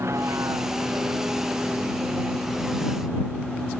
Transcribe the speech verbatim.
(no speech)